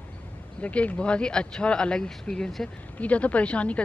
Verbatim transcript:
जो कि एक बहुत ही अच्छा और अलग एक्सपीरियंस है। ये ज़्यादा परेशानी